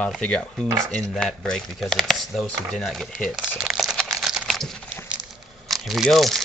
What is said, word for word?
to figure out who's in that break because it's those who did not get hit. So here we go.